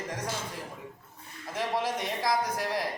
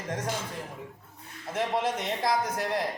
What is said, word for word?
தரிசனம் செய்ய முடியும். அதே போல் இந்த ஏகாந்த சேவை